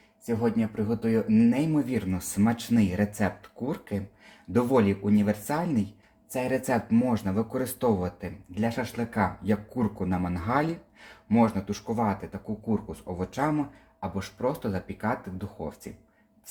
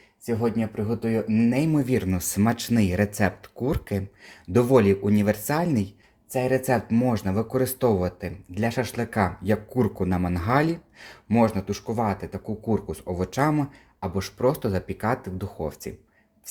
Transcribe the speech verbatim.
Сьогодні я приготую неймовірно смачний рецепт курки, доволі універсальний. Цей рецепт можна використовувати для шашлика як курку на мангалі, можна тушкувати таку курку з овочами або ж просто запікати в духовці.